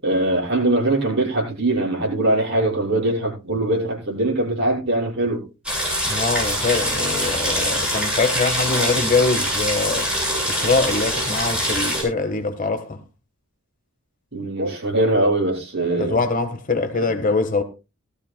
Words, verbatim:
آه، حمدي مرغني كان بيضحك كتير، لما حد بيقول عليه حاجة وكان بيقعد يضحك كله بيضحك، فالدنيا كانت بتعدي يعني حلو. اه فعلا. آه، كان ساعتها حد من غير اتجوز آه، إسراء اللي هي كانت معاهم في الفرقة دي لو تعرفها. مش فاكرها أوي بس كانت آه، واحدة معاهم في الفرقة كده اتجوزها.